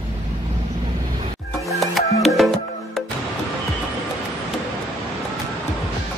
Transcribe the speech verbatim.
(no speech)